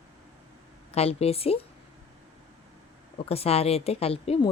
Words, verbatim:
కలిపేసి ఒకసారి అయితే కలిపి